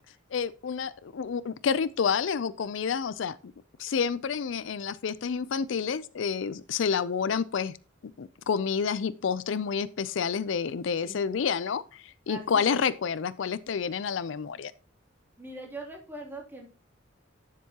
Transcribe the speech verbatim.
Eh, una, u- ¿qué rituales o comidas? O sea, siempre en, en las fiestas infantiles eh, se elaboran pues comidas y postres muy especiales de, de ese día, ¿no? ¿Y Así cuáles es. recuerdas? ¿Cuáles te vienen a la memoria? Mira, yo recuerdo que